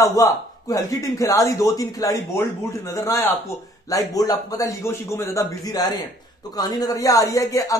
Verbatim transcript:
हुआ, कोई हल्की टीम खिला दी, दो तीन खिलाड़ी बोल्ड बूल्ड नजर ना आए आपको, लाइक बोल्ड आपको पता है लीगो शिगो में ज्यादा बिजी रह रहे हैं, तो कहानी नजर यह आ रही है कि